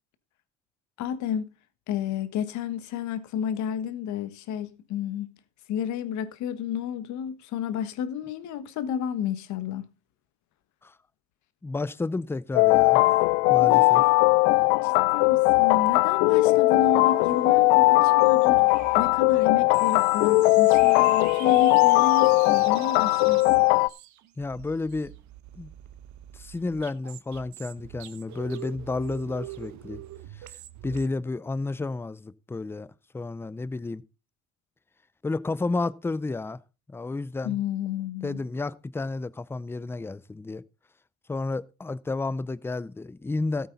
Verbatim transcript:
Adem, eee, geçen sen aklıma geldin de şey hmm, sigarayı bırakıyordun, ne oldu? Sonra başladın mı yine yoksa devam mı inşallah? Başladım tekrar ya. Maalesef. Ciddi misin? Neden başladın ama bak yıllardır içmiyordun. Ne kadar emek verip bıraktın. Şimdi o bütün emeklerine yazık oldu. Niye başladın? Ya böyle bir sinirlendim falan kendi kendime. Böyle beni darladılar sürekli. Biriyle bir anlaşamazdık böyle. Sonra ne bileyim. Böyle kafama attırdı ya. Ya o yüzden Hmm. dedim yak bir tane de kafam yerine gelsin diye. Sonra ak- devamı da geldi. Yine